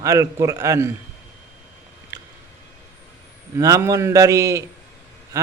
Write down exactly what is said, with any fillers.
Al-Quran. Namun dari